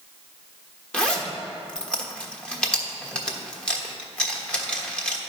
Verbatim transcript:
(no speech)